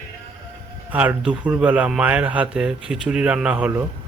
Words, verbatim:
আর দুপুরবেলা মায়ের হাতে খিচুড়ি রান্না হলো।